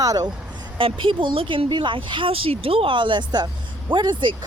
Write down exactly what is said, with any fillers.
model, and people look and be like, how she do all that stuff? Where does it